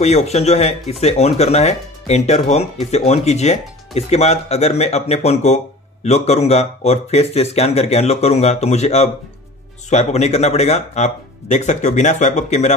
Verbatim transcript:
तो ये ऑप्शन जो है इसे ऑन करना है, एंटर होम, इसे ऑन कीजिए। इसके बाद अगर मैं अपने फोन को लॉक करूंगा और फेस से स्कैन करके अनलॉक करूंगा तो मुझे अब स्वाइप अप नहीं करना पड़ेगा। आप देख सकते हो बिना स्वाइप अप के मेरा